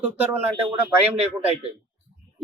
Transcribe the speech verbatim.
ఉత్తర్వులు అంటే కూడా భయం లేకుండా అయిపోయింది.